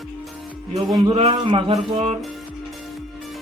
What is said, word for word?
প্রিয় বন্ধুরা, মাখার পর